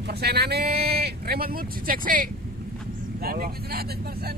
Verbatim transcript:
Persenane remote-mu dicek sih. Lah niku seratus persen.